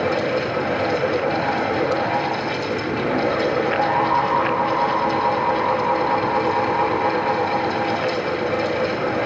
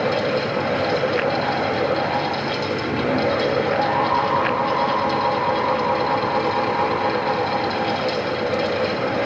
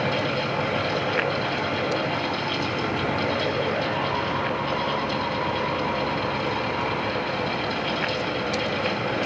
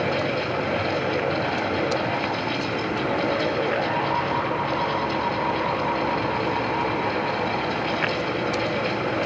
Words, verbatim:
(no speech)